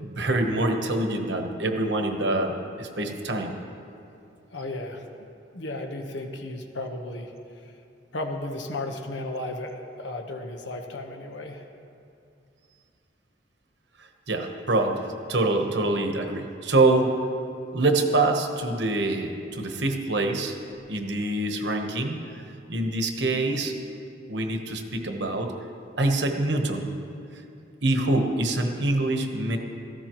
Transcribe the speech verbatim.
very more intelligent than everyone in that space of time. Oh yeah, yeah. I do think he's probably probably the smartest man alive at, uh, during his lifetime. Anyway. Yeah, bro, total, totally agree. So let's pass to the to the fifth place in this ranking. In this case, we need to speak about Isaac Newton, he who is an English